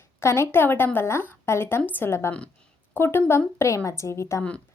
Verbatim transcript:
Connect అవ్వడం వల్ల ఫలితం సులభం. కుటుంబం ప్రేమ జీవితం.